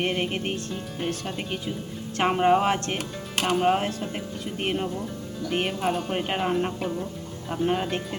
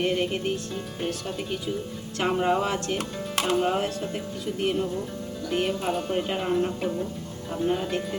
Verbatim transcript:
রেখে দিয়েছি। এর সাথে কিছু চামড়াও আছে, চামড়াও এর সাথে কিছু দিয়ে নেবো, দিয়ে ভালো করে এটা রান্না করব। আপনারা দেখতে